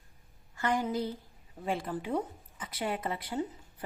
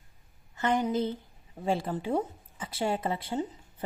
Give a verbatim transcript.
hi అండి, welcome to Akshaya collection